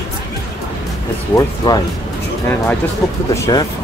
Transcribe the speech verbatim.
It's worth trying. And I just spoke to the chef.